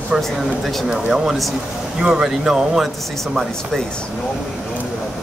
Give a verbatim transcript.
Person in the dictionary. I want to see, you already know, I wanted to see somebody's face.